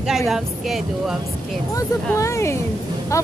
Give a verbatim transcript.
Guys, I'm scared though, I'm scared. What's the point?